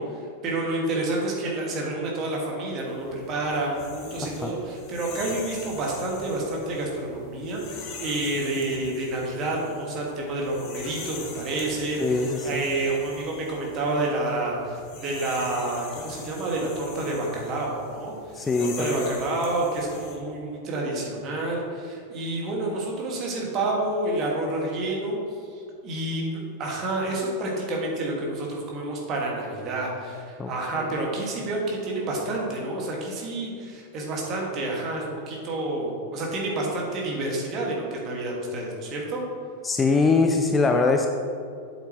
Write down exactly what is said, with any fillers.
Pero lo interesante es que la se reúne toda la familia, ¿no? Lo preparan juntos y Ajá. todo. Pero acá yo he visto bastante, bastante gastronomía, eh, de de Navidad, ¿no? O sea, el tema de los romeritos, me parece. Sí, sí, sí. Eh, un amigo me comentaba de la de la, ¿cómo se llama? De la torta de bacalao, ¿no? Sí, Torta de también. bacalao, que es como muy, muy tradicional. Y bueno, nosotros es el pavo, el arroz relleno y, ajá, eso es prácticamente lo que nosotros comemos para Navidad. Ok. Ajá, pero aquí sí veo que tiene bastante, ¿no? O sea, aquí sí es bastante, ajá, es un poquito, o sea, tiene bastante diversidad de lo que es Navidad ustedes, ¿no es cierto? Sí, sí, sí, la verdad es